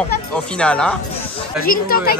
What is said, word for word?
Au final, hein. J'ai une tentative.